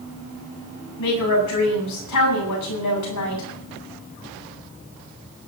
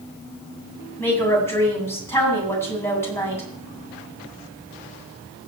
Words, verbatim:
Maker of dreams, tell me what you know tonight.